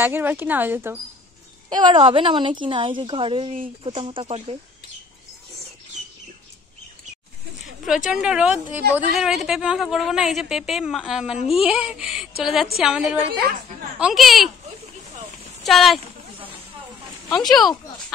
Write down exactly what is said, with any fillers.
আগের বার কিনা হয়ে যেত, এবার হবে না মানে কিনা, এই যে ঘরেরই পোতা মোতা করবে। প্রচন্ড রোদ, বৌদিদের বাড়িতে পেঁপে মাখা করবো না, এই যে পেঁপে নিয়ে চলে যাচ্ছি আমাদের বাড়িতে। অঙ্কি চল, অংশু